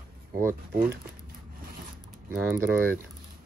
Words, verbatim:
Вот пульт на Android.